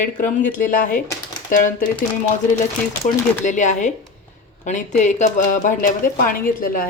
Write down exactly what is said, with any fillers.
Bread crumb घेतलेला आहे, त्यानंतर इथे मी मॉझरेला चीज पण घेतलेली आहे आणि इथे एका भांड्यामध्ये पाणी घेतलेलं आहे.